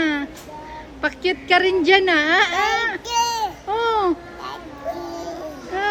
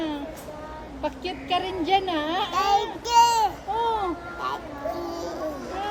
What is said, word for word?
Pakyat ka rin dyan, ha?